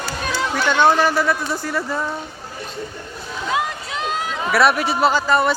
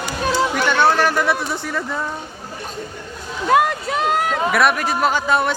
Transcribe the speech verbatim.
May tanaw na lang doon na to sila na. Grabe, Jud, makatawa